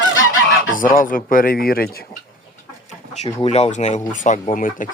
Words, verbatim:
зразу перевірити, чи гуляв з нею гусак, бо ми такі